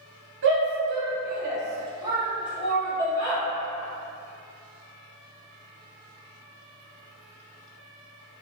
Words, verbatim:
(no speech)